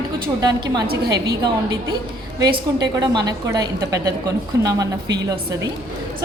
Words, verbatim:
చూడడానికి మంచిగా హెవీగా ఉండిద్ది, వేసుకుంటే కూడా మనకు కూడా ఇంత పెద్దది కొనుక్కున్నామన్న ఫీల్ వస్తుంది. సో